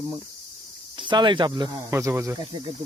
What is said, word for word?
मग चालायचं आपलं वज वज